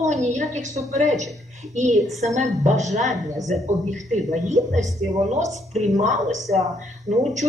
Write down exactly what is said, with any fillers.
ніяких суперечок. І саме бажання запобігти вагітності, воно сприймалося, ну,